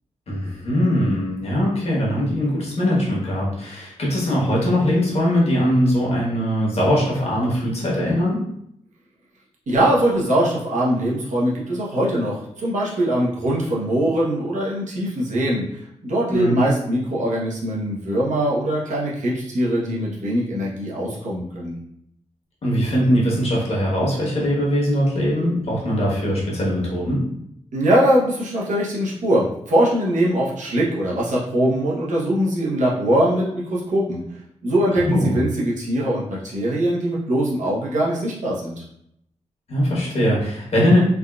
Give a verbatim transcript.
Mhm. Ja, okay, dann haben die ein gutes Management gehabt. Gibt es denn auch heute noch Lebensräume, die an so eine sauerstoffarme Frühzeit erinnern? Ja, solche sauerstoffarmen Lebensräume gibt es auch heute noch, zum Beispiel am Grund von Mooren oder in tiefen Seen. Dort leben Mhm. meist Mikroorganismen, Würmer oder kleine Krebstiere, die mit wenig Energie auskommen können. Und wie finden die Wissenschaftler heraus, welche Lebewesen dort leben? Braucht man dafür spezielle Methoden? Ja, da bist du schon auf der richtigen Spur. Forschende nehmen oft Schlick- oder Wasserproben und untersuchen sie im Labor mit Mikroskopen. So entdecken sie Oh, winzige Tiere und Bakterien, die mit bloßem Auge gar nicht sichtbar sind. ja, verstehe. Werden denn